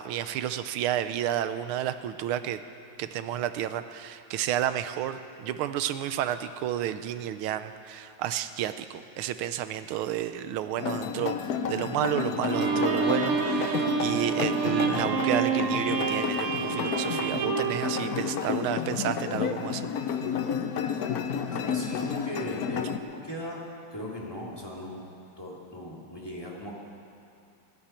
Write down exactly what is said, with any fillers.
y en filosofía de vida de alguna de las culturas que, que tenemos en la Tierra, que sea la mejor. Yo, por ejemplo, soy muy fanático del yin y el yang asiático, ese pensamiento de lo bueno dentro de lo malo, lo malo dentro de lo bueno, y el, la búsqueda del equilibrio que tienen ellos como filosofía. ¿Vos tenés así, alguna vez pensaste en algo como eso? Así como que en búsqueda, creo que no, o sea, no, no, no, no llegué a como